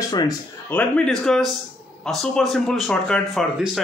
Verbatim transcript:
Friends, let me discuss a super simple shortcut for this type